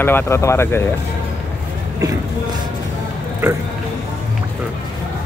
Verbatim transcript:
lewat trotoar aja ya.